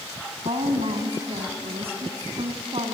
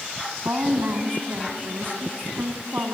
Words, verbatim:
All lines characteristics and qualities.